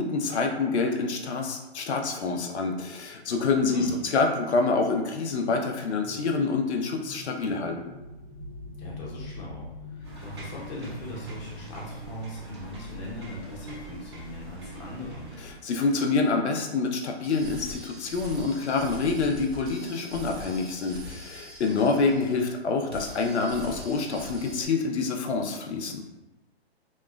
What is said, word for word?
guten Zeiten Geld in Staats, Staatsfonds an. So können Sie Sozialprogramme auch in Krisen weiter finanzieren und den Schutz stabil halten. Ja, das ist schlau. Aber was sorgt denn dafür, dass solche Staatsfonds in manchen Ländern besser funktionieren als in anderen? Sie funktionieren am besten mit stabilen Institutionen und klaren Regeln, die politisch unabhängig sind. In Norwegen hilft auch, dass Einnahmen aus Rohstoffen gezielt in diese Fonds fließen.